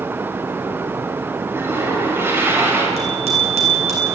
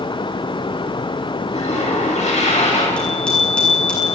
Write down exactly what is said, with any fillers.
(no speech)